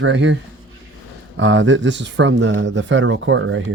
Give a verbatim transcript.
right here. Uh, th this is from the, the federal court right here.